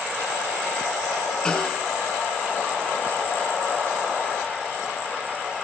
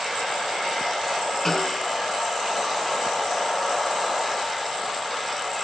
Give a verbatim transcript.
(no speech)